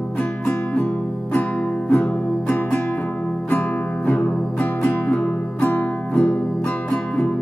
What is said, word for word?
(no speech)